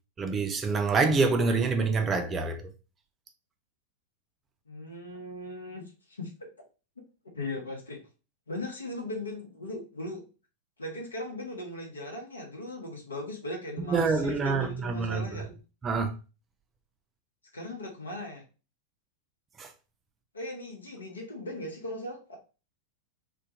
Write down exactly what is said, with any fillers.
lebih senang lagi aku dengerinnya dibandingkan Raja gitu. Hmm, iya pasti. Banyak sih dulu band-band dulu dulu. Lagian sekarang band udah mulai jarang ya. Dulu bagus-bagus banyak kayak The Iya Massive kan benar, dulu tuh benar, kalau nggak benar, salah ya. benar. Heeh. Sekarang udah kemana ya? Oh ya Niji, Niji itu band gak sih kalau nggak salah?